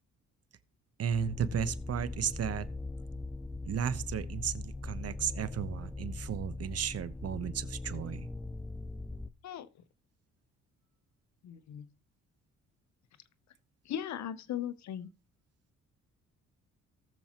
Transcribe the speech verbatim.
And the best part is that laughter instantly connects everyone involved in shared moments of joy. Mm. Yeah, absolutely.